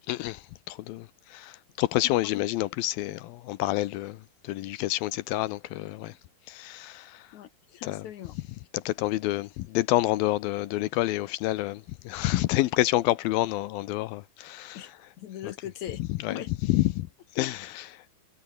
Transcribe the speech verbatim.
Trop de, trop de pression et j'imagine en plus c'est en, en parallèle de, de l'éducation, et cetera. Donc euh, ouais, Ouais, t'as, absolument. t'as peut-être envie de d'étendre en dehors de, de l'école et au final euh, t'as une pression encore plus grande en, en dehors. euh. De l'autre Ok, côté. ouais. Oui.